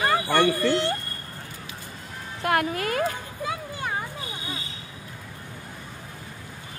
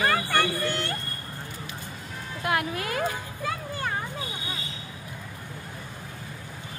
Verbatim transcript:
How you feel? Tanvi?